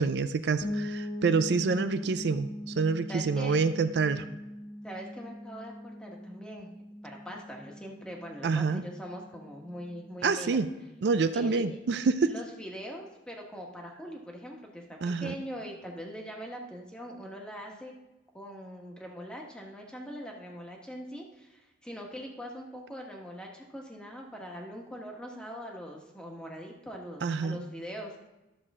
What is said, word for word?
en ese caso. Pero sí suena riquísimo, suena ¿Sabes riquísimo. Voy a qué? intentarlo. ¿Sabes qué me acabo de acordar también? Para pasta, yo siempre, bueno, la pasta y yo Ajá. somos como muy, muy Ah, amigas. sí. No, yo Es también. los fideos, pero como para Juli, por ejemplo, que está Ajá. pequeño y tal vez le llame la atención, uno la hace con remolacha, no echándole la remolacha en sí, sino que licuas un poco de remolacha cocinada para darle un color rosado a los, o moradito a los, a los Ajá. fideos.